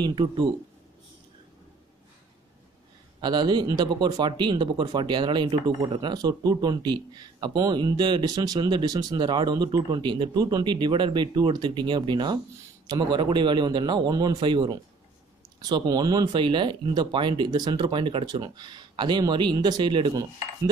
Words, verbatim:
Into two, அதாவது இந்த பக்கம் ஒரு ஃபார்ட்டி, இந்த பக்கம் ஒரு ஃபார்ட்டி, அதனால் இன்ட்டு டூ போட்டிருக்கேன். So two twenty. அப்போது இந்த டிஸ்டன்ஸ்லேருந்து டிஸ்டன்ஸ் இந்த ராடு வந்து டூ டுவெண்ட்டி. இந்த two twenty divided by two எடுத்துக்கிட்டிங்க அப்படின்னா நமக்கு வரக்கூடிய வேல்யூ வந்து என்ன, ஒன் ஒன் ஃபைவ் வரும். ஸோ அப்போ ஒன் ஒன் ஃபைவ்ல இந்த பாயிண்ட், இந்த சென்டர் பாயிண்ட் கிடச்சிரும். அதே மாதிரி இந்த சைடில் எடுக்கணும். இந்த